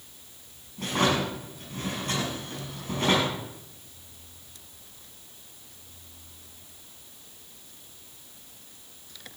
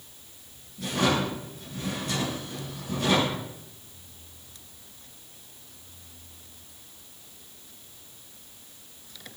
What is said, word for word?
(no speech)